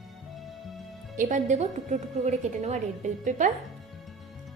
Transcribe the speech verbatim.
এবার দেবো টুকরো টুকরো করে কেটে নেওয়া রেড বেল পেপার।